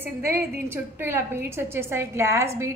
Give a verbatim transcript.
దీని చుట్టూ ఇలా బీడ్స్ వచ్చేసాయి, గ్లాస్ బీడ్స్